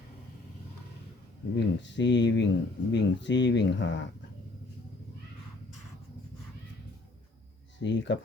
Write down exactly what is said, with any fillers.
วิ่งสี่วิ่งวิ่งสี่วิ่งห้าสี่กับ